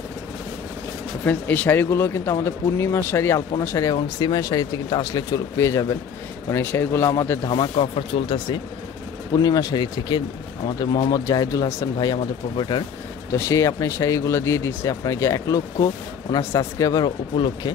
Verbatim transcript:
Friends এই শাড়িগুলো কিন্তু আমাদের পূর্ণিমার শাড়ি, আলপনা শাড়ি এবং সিমাই শাড়িতে কিন্তু আসলে পেয়ে যাবেন, কারণ এই শাড়িগুলো আমাদের ধামাকা অফার চলতেছে পূর্ণিমা শাড়ি থেকে। আমাদের মোহাম্মদ জাহিদুল হাসান ভাই আমাদের প্রোপাইটার, তো সে আপনার শাড়িগুলো দিয়ে দিচ্ছে আপনাকে এক লক্ষ ওনার সাবস্ক্রাইবার উপলক্ষে।